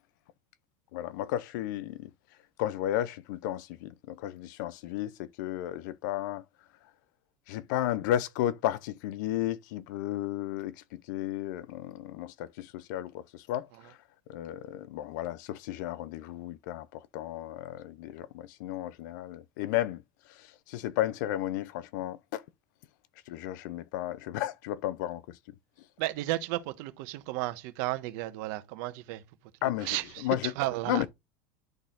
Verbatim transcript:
Voilà. Moi, quand je suis, quand je voyage, je suis tout le temps en civil. Donc, quand je dis je suis en civil, c'est que j'ai pas, j'ai pas un dress code particulier qui peut expliquer mon, mon statut social ou quoi que ce soit. Euh, bon, voilà, sauf si j'ai un rendez-vous hyper important euh, avec des gens. Moi, sinon, en général, et même si c'est pas une cérémonie, franchement, je te jure, je mets pas, je vais pas, tu vas pas me voir en costume. Bah, déjà, tu vas porter le costume comment? Sur quarante degrés, voilà. Comment tu fais pour porter Ah, le mais je- costume? moi, je, Tu vas ah, là. mais